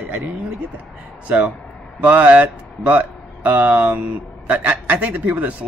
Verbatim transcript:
I didn't even really get that. So, but, but, um, I, I think the people that